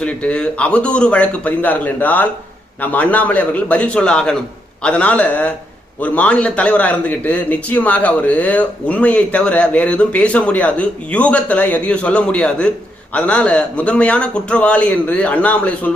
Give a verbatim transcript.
சொல்லிட்டு அவதூறு வழக்கு பதிந்தார்கள் என்றால் நம்ம அண்ணாமலை அவர்கள் பதில் சொல்ல ஆகணும். அதனால ஒரு மாநில தலைவராக இருந்துகிட்டு நிச்சயமாக அவர் உண்மையை தவிர வேற எதுவும் பேச முடியாது, யூகத்துல எதையும் சொல்ல முடியாது. அதனால முதன்மையான குற்றவாளி என்று அண்ணாமலை சொல்வது